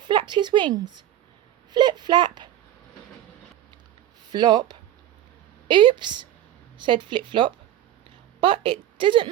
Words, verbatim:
flapped his wings. Flip, flap. Flop. Oops, said Flip Flop, but it didn't